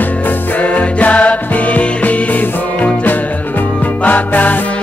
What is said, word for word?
Sekejap dirimu terlupakan.